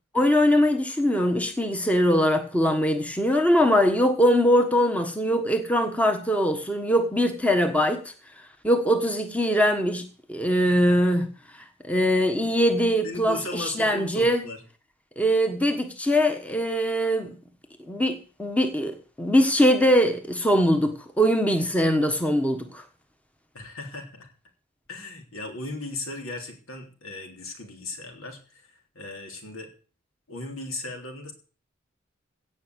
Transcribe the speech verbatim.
Oyun oynamayı düşünmüyorum. İş bilgisayarı olarak kullanmayı düşünüyorum ama yok onboard olmasın, yok ekran kartı olsun, yok bir terabayt, yok otuz iki RAM iş- e, e, i yedi Veri Plus boşalmasını işlemci unutmadılar. e, dedikçe e, bi- bi- biz şeyde son bulduk. Oyun bilgisayarında son bulduk. Ya oyun bilgisayarı gerçekten e, güçlü bilgisayarlar. E, şimdi oyun bilgisayarlarında